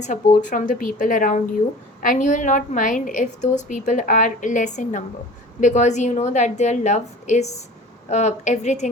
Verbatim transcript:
support from the people around you, and you will not mind if those people are less in number, because you know that their love is uh, everything